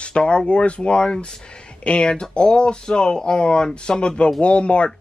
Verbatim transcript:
Star Wars ones, and also on some of the Walmart